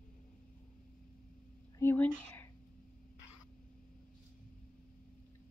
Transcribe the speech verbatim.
Are you in here?